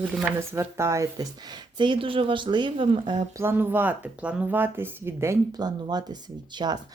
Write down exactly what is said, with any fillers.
ви до мене звертаєтесь. Це є дуже важливим планувати, планувати свій день, планувати свій час.